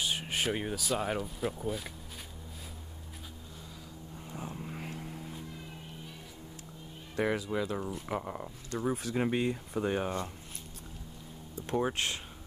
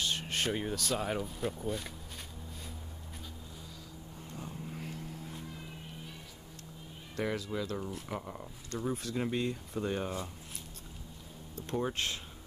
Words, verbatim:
show you the side real quick. Um, there's where the uh, the roof is gonna be for the uh, the porch.